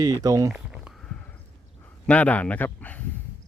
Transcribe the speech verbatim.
ที่ตรงหน้าด่านนะครับ